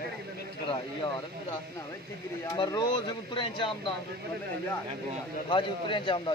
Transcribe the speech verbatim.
रोज उतरे चामदा हाजी उतरे चामदा